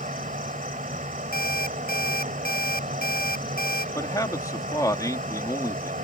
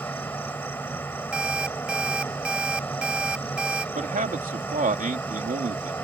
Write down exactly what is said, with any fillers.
But habits of thought ain't the only thing.